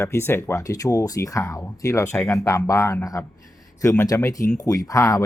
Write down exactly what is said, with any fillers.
จะพิเศษกว่าทิชชู่สีขาวที่เราใช้กันตามบ้านนะครับคือมันจะไม่ทิ้งขุยผ้าไว้